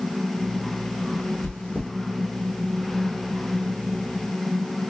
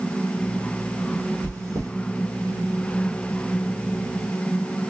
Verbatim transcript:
(no speech)